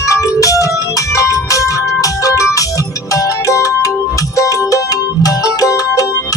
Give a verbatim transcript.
(no speech)